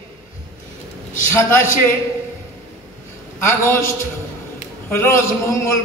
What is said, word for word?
সাতাশে আগস্ট রোজ মঙ্গল